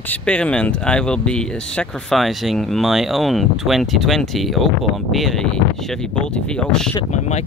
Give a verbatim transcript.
Experiment, I will be sacrificing my own twenty twenty Opel Ampere Chevy Bolt E V. Oh shit, my mic